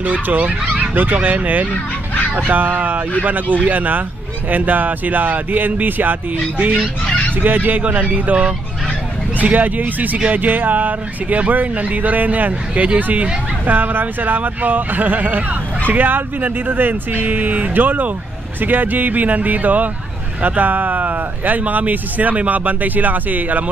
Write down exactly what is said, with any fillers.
Lucho, Lucho Kennel. At uh, yung iba nag-uwian na. And uh, sila D N B, si Ate Bing, si Kuya Diego nandito, si Kuya J C, si Kuya J R, si Kuya Bern nandito rin yan. Kuya J C, uh, maraming salamat po. Si Kuya Alvin nandito din, si Jolo, si Kuya J B nandito. At uh, yan, yung mga misis nila, may mga bantay sila kasi alam mo